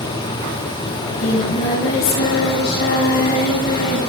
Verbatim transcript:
Keep my sunshine.